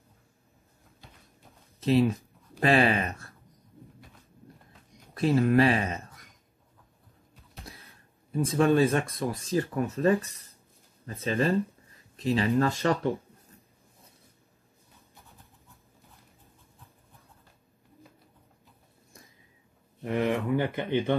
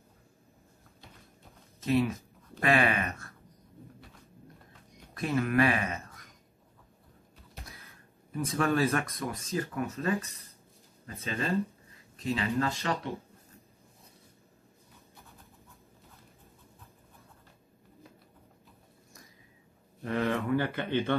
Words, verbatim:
كاين بير وكاين مير. بالنسبه لي زاكسون سيركونفلكس مثلا كاين عندنا شاطو، هناك ايضا